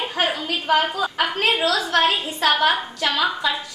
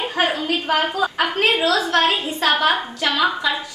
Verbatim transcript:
हर उम्मीदवार को अपने रोजवारी हिसाबात जमा कर